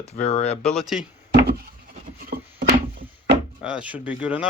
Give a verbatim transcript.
variability. That should be good enough.